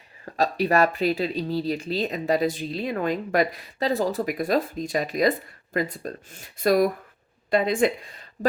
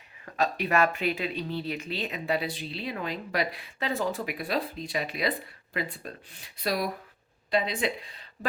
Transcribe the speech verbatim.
uh, evaporated immediately, and that is really annoying, but that is also because of Le Chatelier's principle. So that is it. But